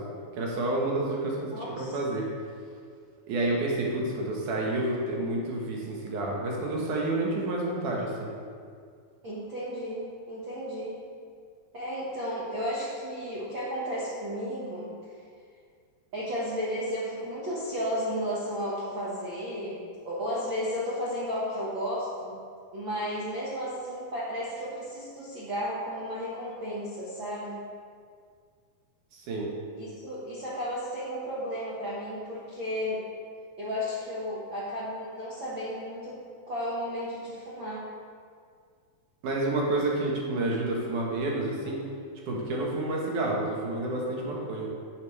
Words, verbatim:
Que era só uma das únicas coisas que tinha pra Nossa. fazer. E aí eu pensei, putz, quando eu sair eu vou ter muito vício em cigarro. Mas quando eu saí eu nem tive mais vontade, assim. Entendi, entendi. É, então, eu acho que o que acontece comigo é que às vezes eu fico muito ansiosa em relação ao que fazer, ou às vezes eu tô fazendo algo que eu gosto, mas mesmo assim parece que eu preciso do cigarro como uma recompensa, sabe? Sim. Isso, isso acaba sendo um problema pra mim, porque eu acho que eu acabo não sabendo muito qual é o momento de fumar. Mas uma coisa que, tipo, me ajuda a fumar menos, assim, tipo, porque eu não fumo mais cigarro, mas eu fumo ainda bastante maconha.